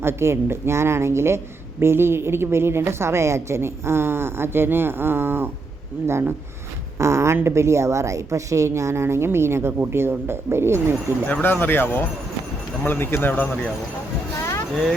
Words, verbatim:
ഒക്കെ ഉണ്ട്. ഞാനാണെങ്കിൽ ബലി എനിക്ക് ബലിയിടേണ്ട സമയമായി. അച്ഛന് അച്ഛന് എന്താണ് ആണ്ട് ബലിയാവാറായി. പക്ഷേ ഞാനാണെങ്കിൽ മീനൊക്കെ കൂട്ടിയതുകൊണ്ട് ബലിയൊന്നും ഇട്ടില്ല. എവിടെയാണെന്നറിയാവോ നമ്മൾ നിൽക്കുന്നത്? എവിടെയാണെന്നറിയാവോ?